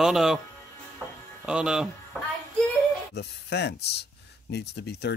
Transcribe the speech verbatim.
Oh no. Oh no. I did it. The fence needs to be thirty